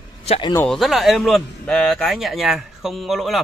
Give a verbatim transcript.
chạy nổ rất là êm luôn, cái nhẹ nhàng, không có lỗi nào.